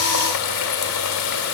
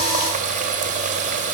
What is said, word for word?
(no speech)